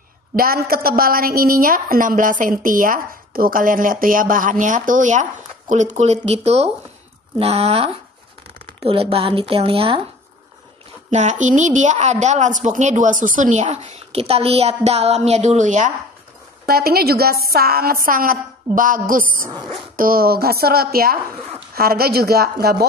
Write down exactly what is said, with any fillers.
Dan ketebalan yang ininya enam belas sentimeter ya. Tuh kalian lihat tuh ya bahannya tuh ya. Kulit-kulit gitu. Nah, tuh lihat bahan detailnya. Nah, ini dia ada lunchboxnya dua susun ya. Kita lihat dalamnya dulu ya. Ratingnya juga sangat-sangat bagus. Tuh, gak seret ya. Harga juga gak bohong.